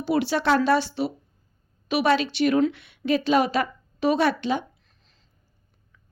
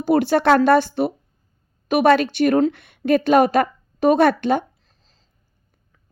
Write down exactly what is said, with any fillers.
पुढचा कांदा असतो तो बारीक चिरून घेतला होता तो घातला.